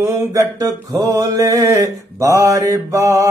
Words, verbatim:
घट खोले बार बार।